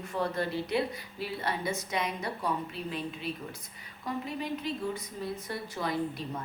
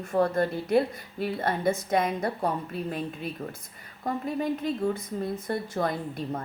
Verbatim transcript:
For the detail, we will understand the complementary goods. Complementary goods means a joint demand.